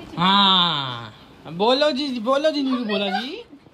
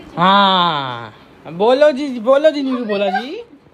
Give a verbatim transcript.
हाँ बोलो जी, बोलो जी, बोला जी।